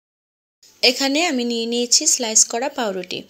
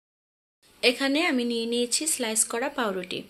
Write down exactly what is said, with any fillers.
এখানে আমি নিয়ে নিয়েছি স্লাইস করা পাউরুটি।